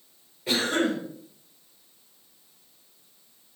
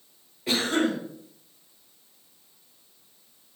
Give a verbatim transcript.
(no speech)